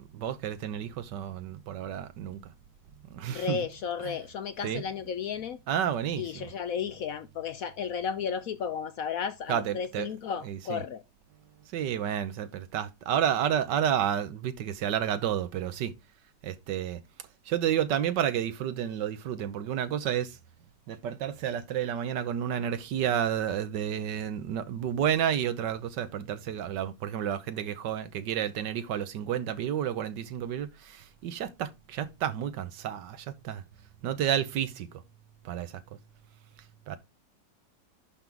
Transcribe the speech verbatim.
¿Vos querés tener hijos o por ahora nunca? Re, yo re, yo me caso ¿Sí? el año que viene. Ah, buenísimo. Y yo ya le dije, porque ya el reloj biológico, como sabrás, a tres cinco corre. Sí, bueno, pero está, ahora, ahora, ahora, viste que se alarga todo, pero sí, este, yo te digo también para que disfruten, lo disfruten, porque una cosa es despertarse a las tres de la mañana con una energía de, no, buena, y otra cosa es despertarse, por ejemplo, la gente que es joven, que quiere tener hijos a los cincuenta pirulos, cuarenta y cinco pirulos, y ya estás, ya estás muy cansada, ya estás, no te da el físico para esas cosas.